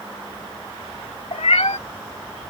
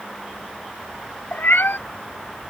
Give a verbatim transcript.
(no speech)